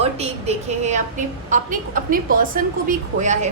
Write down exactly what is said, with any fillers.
और टेक देखे हैं, अपने अपने अपने पर्सन को भी खोया है